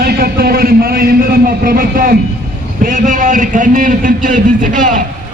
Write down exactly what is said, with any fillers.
నాయకత్వంలోని మన ఇందిరమ్మ ప్రభుత్వం పేదవాడి కన్నీరు తెచ్చే దిశగా